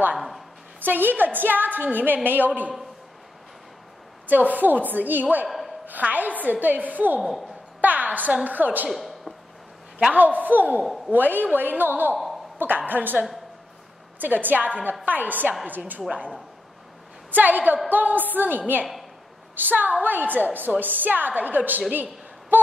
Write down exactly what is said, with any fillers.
乱了。所以一个家庭里面没有礼，这个父子易位，孩子对父母大声呵斥，然后父母唯唯诺诺，不敢吭声，这个家庭的败相已经出来了。在一个公司里面，上位者所下的一个指令